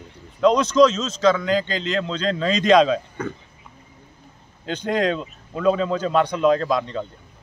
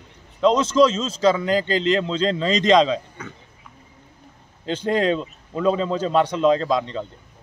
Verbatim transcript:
तो उसको यूज़ करने के लिए मुझे नहीं दिया गया, इसलिए उन लोगों ने मुझे मार्शल लगा के बाहर निकाल दिया।